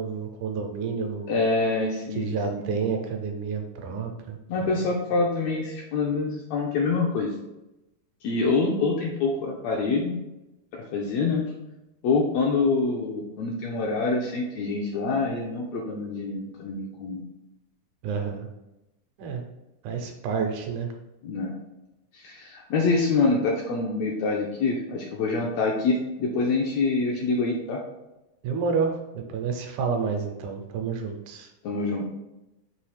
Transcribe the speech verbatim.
um condomínio num, é, sim, que já sim. tem academia própria. Uma pessoa que fala também que esses condomínios falam que é a mesma coisa. Que ou, ou tem pouco aparelho para fazer, né? Ou quando, quando tem um horário, sempre tem gente lá e não é um problema de economia comum. Aham. É, faz parte, né? Né? Mas é isso, mano. Tá ficando meio tarde aqui. Acho que eu vou jantar aqui. Depois a gente, eu te ligo aí, tá? Demorou. Depois nós se fala mais então. Tamo junto. Tamo junto.